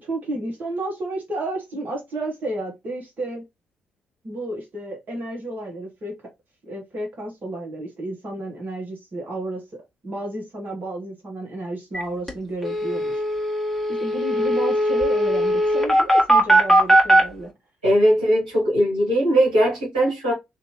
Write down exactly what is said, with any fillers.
Çok ilginç. Ondan sonra işte araştırdım astral seyahatte işte bu işte enerji olayları, freka- e, frekans olayları, işte insanların enerjisi, aurası, bazı insanlar bazı insanların enerjisini, aurasını görebiliyormuş. İşte bunun gibi bazı şeyler öğrendik. Sen ilgili misin acaba böyle şeylerle? Evet evet çok ilgiliyim ve gerçekten şu an